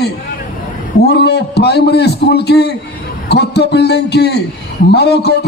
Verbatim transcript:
ఊర్లో primary school కి కొత్త బిల్డింగ్ కి మరో కోటి